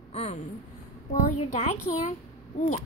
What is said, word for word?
Um, well, your dad can. No.